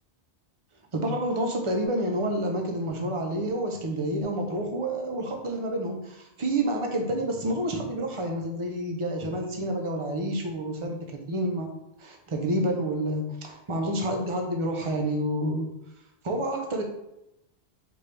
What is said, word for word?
البحر المتوسط تقريبا يعني هو الاماكن المشهوره عليه هو اسكندريه ومطروح و- والخط اللي ما بينهم. في اماكن تانية بس ما اظنش حد بيروحها، يعني مثلا زي جا- شمال سيناء بقى والعريش وسانت كاترين مع- تقريبا وال... ما اظنش حد حد بيروحها يعني و... فهو اكتر.